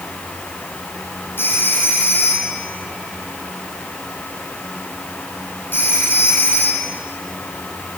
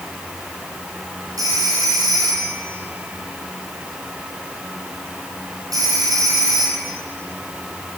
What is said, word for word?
(no speech)